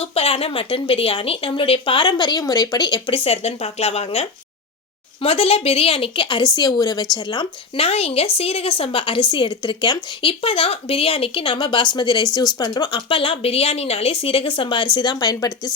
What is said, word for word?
சூப்பரான மட்டன் பிரியாணி நம்மளுடைய பாரம்பரிய முறைப்படி எப்படி செய்யறதுன்னு பார்க்கலாம் வாங்க. முதல்ல பிரியாணிக்கு அரிசியை ஊற வச்சிடலாம். நான் இங்கே சீரக சம்பா அரிசி எடுத்திருக்கேன். இப்போ தான் பிரியாணிக்கு நம்ம பாஸ்மதி ரைஸ் யூஸ் பண்ணுறோம். அப்போல்லாம் பிரியாணினாலே சீரக சம்பா அரிசி தான் பயன்படுத்தி